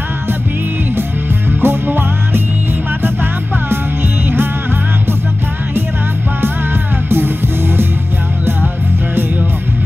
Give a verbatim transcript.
Kunwari matatapang ihahangos ang kahirapan. Kukunin niyang lahat sa'yo.